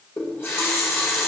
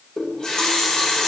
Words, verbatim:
(no speech)